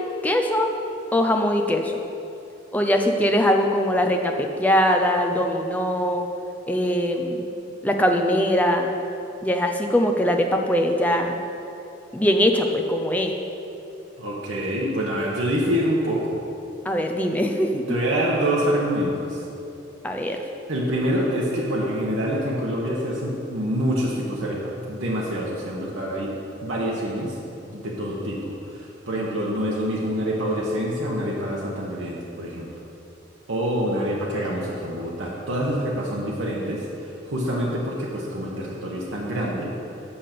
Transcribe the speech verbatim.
queso o jamón y queso. O ya si quieres algo como la reina pepiada, el dominó, eh, la cabinera, ya es así como que la arepa pues ya bien hecha pues como es. Ok, bueno, a ver, yo difiero un poco. A ver, dime. Te voy a dar dos argumentos. A ver. El primero es que, bueno, en general aquí en Colombia se hacen muchos tipos de arepa, demasiados, o sea, hay variaciones de todo tipo. Por ejemplo, no es lo mismo una arepa boyacense a una arepa santandereana, por ejemplo. O una arepa que hagamos aquí en Bogotá. Todas las arepas son diferentes, justamente porque, pues, como el territorio es tan grande,